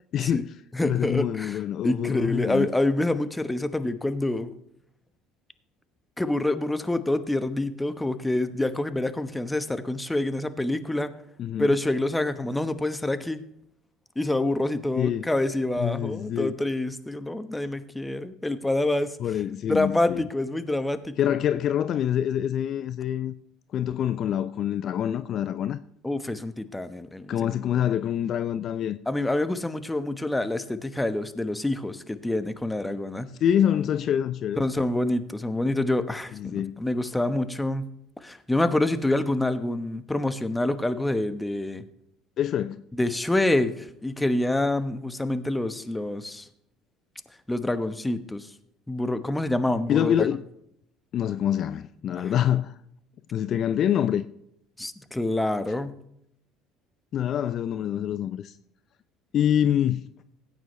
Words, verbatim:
Parece muy, muy bueno. O burro Increíble. A mí, a gigante. mí me da mucha risa también cuando que Burro, Burro es como todo tiernito, como que ya coge mera confianza de estar con Shrek en esa película, pero Ujú. Shrek lo saca como, no, no puedes estar aquí. Y se va Burro así todo Sí, sí, sí, cabecibajo, todo sí. triste, no, nadie me quiere. El pana más Por el, sí, sí. dramático, es muy Qué, ra- dramático. qué, qué raro también ese, ese, ese, ese cuento con, con, la, con el dragón, ¿no? Con la dragona. Uf, es un titán. El, el- ¿Cómo, ese- se- cómo se hace con un dragón A también? mí, a mí me gusta mucho, mucho la, la estética de los, de los hijos que tiene con la dragona. Sí, son, son chéveres, son Son, chéveres. son bonitos, son bonitos. Yo, ay, Sí, sí. me gustaba mucho. Yo no me acuerdo si tuve algún, algún promocional o algo de, de, De Shrek. de Shrek y quería justamente los, los, los dragoncitos. Burro, ¿cómo se llamaban? Y, lo- Burro y dragón. lo- no sé cómo se llaman, la verdad. No sé si tengan tienen nombre. S- Claro. No, la verdad, no sé los nombres, no sé los nombres. Y,